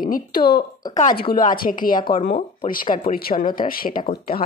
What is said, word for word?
নিত্য কাজগুলো আছে, ক্রিয়াকর্ম পরিষ্কার পরিচ্ছন্নতার, সেটা করতে হয়।